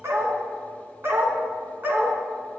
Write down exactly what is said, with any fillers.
(no speech)